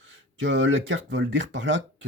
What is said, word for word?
que la carte va le dire par là que